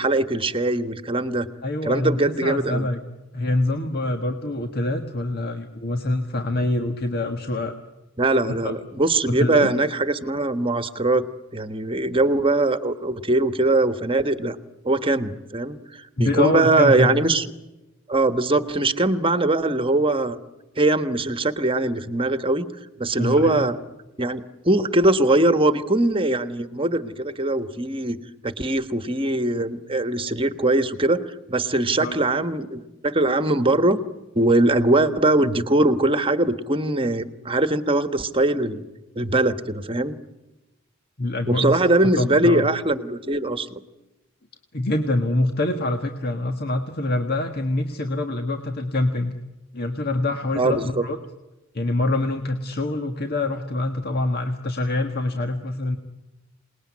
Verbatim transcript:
حلقة الشاي والكلام ده. ايوه، الكلام ده انا كنت بجد لسه جامد قوي. هسألك، هي نظام ب- برضو اوتيلات ولا يبقوا مثلا في عماير وكده او شقق؟ لا لا لا لا، بص بيبقى اوتيلات. هناك حاجة اسمها معسكرات، يعني جو بقى اوتيل وكده وفنادق، لا هو كامب فاهم. بي بيكون اه بقى يعني الكامبينج. مش، اه بالظبط مش كامب معنى بقى اللي هو خيم، مش الشكل يعني اللي في دماغك قوي، بس اللي امال ايه؟ هو يعني كوخ كده صغير، هو بيكون يعني مودرن كده كده، وفيه تكييف وفيه السرير كويس وكده، بس الشكل اه. عام، الشكل العام من بره والاجواء بقى والديكور وكل حاجه بتكون، عارف انت واخده ستايل البلد كده فاهم. الاجواء وبصراحه ده بصراحه بالنسبه لي تحفه. احلى من الاوتيل اصلا. جدا ومختلف على فكره. انا اصلا قعدت في الغردقه، كان نفسي اجرب الاجواء بتاعت الكامبينج. يعني رحت الغردقه حوالي اه ثلاث بالظبط. مرات. يعني مره منهم كانت شغل وكده، رحت بقى انت طبعا عارف انت شغال فمش عارف مثلا